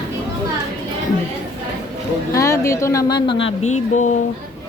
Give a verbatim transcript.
Ah, dito naman mga bibo.